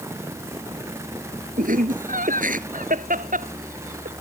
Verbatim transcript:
(no speech)